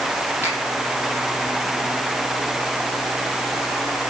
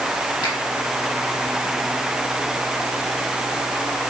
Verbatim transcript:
(no speech)